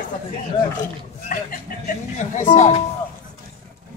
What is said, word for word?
Ні, ні, хай сядь.